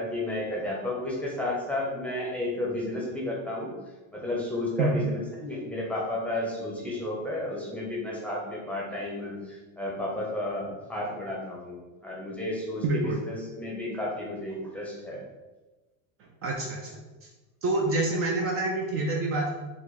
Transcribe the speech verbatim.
कि मैं एक अध्यापक हूँ, इसके साथ-साथ मैं एक बिज़नेस भी करता हूँ, मतलब शूज़ का हुँ। बिज़नेस है। मे मेरे पापा का शूज़ की शॉप है, उसमें भी मैं साथ में पार्ट टाइम अ, पापा का हाथ बढ़ाता हूँ और मुझे शूज़ के बिल्कुल। बिज़नेस में भी काफ़ी मुझे इंटरेस्ट है। अच्छा, अच्छा। तो जैसे मैंने बताया अभी थिएटर की बात